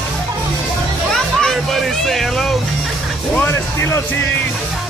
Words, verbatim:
Everybody say hello. One estilo C D.